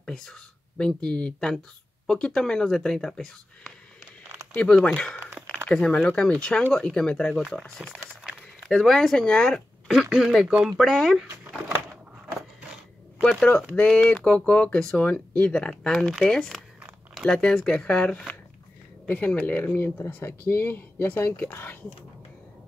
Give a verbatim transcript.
pesos, veintitantos, poquito menos de treinta pesos. Y pues bueno, que se me aloca mi chango y que me traigo todas estas. Les voy a enseñar, me compré cuatro de coco que son hidratantes. La tienes que dejar, déjenme leer mientras aquí, ya saben que, ay,